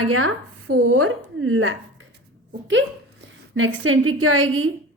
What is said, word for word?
आ गया four lakh. Okay, next entry क्या आएगी,